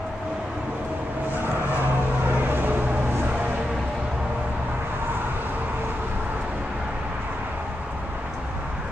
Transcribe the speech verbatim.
(no speech)